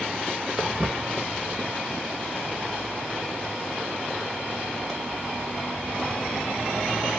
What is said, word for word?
(no speech)